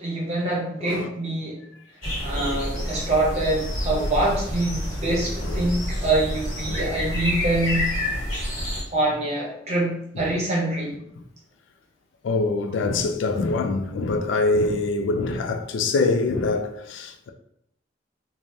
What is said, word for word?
Even a get me uh, started. Uh, what's the best thing uh, you be uh, eaten on a trip recently? Oh, that's a tough one. But I would have to say that